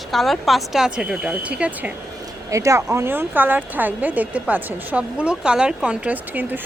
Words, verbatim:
Colour পাঁচটা আছে total, ঠিক আছে। এটা অনিয়ন কালার থাকবে, দেখতে পাচ্ছেন সবগুলো কালার কন্ট্রাস্ট কিন্তু